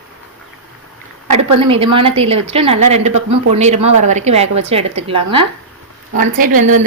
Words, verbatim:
அடுப்பு வந்து மிதமான தீயில வச்சுட்டு நல்லா ரெண்டு பக்கமும் பொன்னிறமாக வர வரைக்கும் வேக வச்சு எடுத்துக்கலாங்க. ஒன் சைடு வந்து வந்து